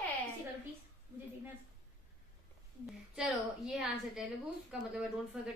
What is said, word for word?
किसी करो प्लीज, मुझे देखना। चलो ये यहाँ से तेलुगु का मतलब डोंट फॉरगेट